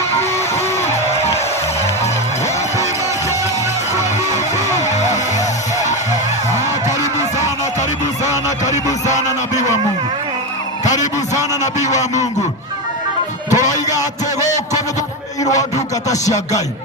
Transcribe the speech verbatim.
Karibu sana, karibu sana nabii wa Mungu. Karibu sana nabii wa Mungu. Toroiga atego kono irwa duka tashiagai.